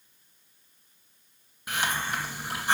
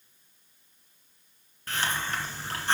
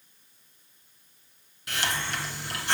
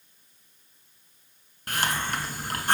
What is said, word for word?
(no speech)